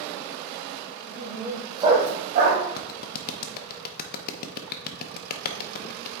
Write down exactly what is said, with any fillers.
(no speech)